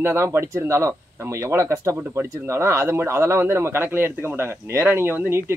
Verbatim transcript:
என்னதான் படிச்சிருந்தாலும் நம்ம எவ்வளவு கஷ்டப்பட்டு படிச்சிருந்தாலும் அதை அதெல்லாம் வந்து நம்ம கணக்கிலே எடுத்துக்க மாட்டாங்க. நேரா நீங்க வந்து நீட்